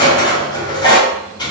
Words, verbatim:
(no speech)